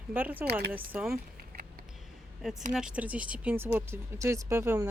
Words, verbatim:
Bardzo ładne są. Cena czterdzieści pięć złotych. To jest bawełna.